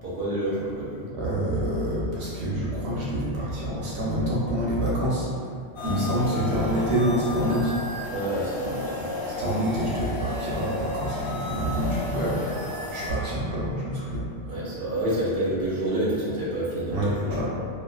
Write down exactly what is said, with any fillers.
Pourquoi déjà il faut le code? Heu, parce que je crois que je devais partir en c'était en même temps pendant les vacances. Il me semble que c'était en été, non, c'était en août. Ouais, c'est ça. C'était en août et je devais partir en vacances. Du coup, ouais, je suis parti en peu, je me souviens. Ouais, c'est vrai. Ah oui, c'est vrai que t'avais deux journées, de toute façon, t'avais pas fini. Ouais, voilà.